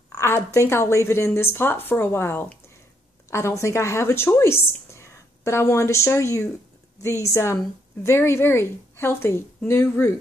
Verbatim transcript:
I think I'll leave it in this pot for a while. I don't think I have a choice. But I wanted to show you these um, very, very healthy new roots.